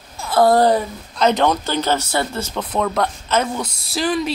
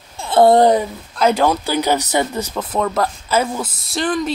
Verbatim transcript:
Um, I don't think I've said this before, but I will soon be